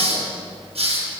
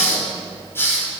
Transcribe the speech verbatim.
(no speech)